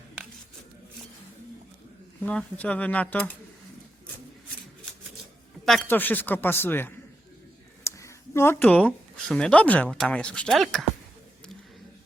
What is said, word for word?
No, co wy na to? Tak to wszystko pasuje. No tu w sumie dobrze, bo tam jest uszczelka.